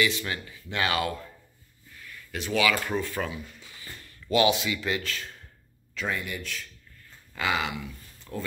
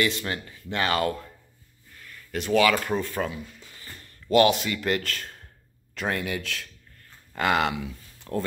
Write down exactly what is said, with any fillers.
Basement now is waterproof from wall seepage, drainage, um, over